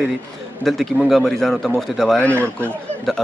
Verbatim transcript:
دلته کې مونږه مریضانو ته مفت دوايانې ورکو. د